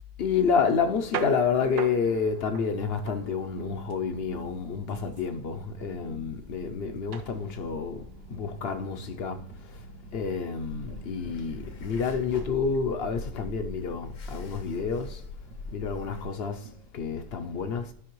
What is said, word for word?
Y la, la música, la verdad que también es bastante un, un hobby mío, un, un pasatiempo. Eh, me, me- me gusta mucho buscar música eh, y mirar en YouTube. A veces también miro algunos videos, miro algunas cosas que están buenas